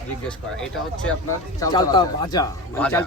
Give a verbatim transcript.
জিজ্ঞেস করা। এটা হচ্ছে আপনার চালতা ভাজা, চাল